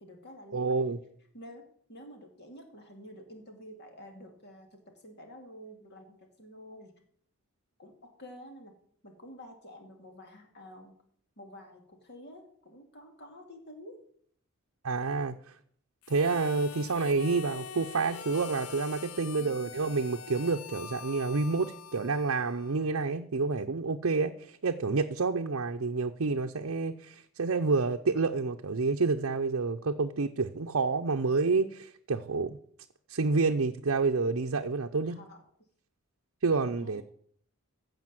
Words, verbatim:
thì được cái là như vậy. Ồ, Nếu nếu mà được giải nhất là hình như được interview tại à, được à, thực tập sinh tại đó luôn, được làm thực tập sinh luôn, cũng ok á, nên là mình cũng va chạm được một vài à, một vài cuộc thi á, cũng có có tí tí. à thế à, thì sau này ghi vào profile thứ hoặc là thực ra marketing bây giờ nếu mà mình mà kiếm được kiểu dạng như là remote kiểu đang làm như thế này ấy, thì có vẻ cũng ok ấy. Nghĩa là kiểu nhận job bên ngoài thì nhiều khi nó sẽ sẽ sẽ vừa tiện lợi mà kiểu gì ấy. Chứ thực ra bây giờ các công ty tuyển cũng khó mà mới kiểu sinh viên thì thực ra bây giờ đi dạy vẫn là tốt nhất, Ờ, chứ còn để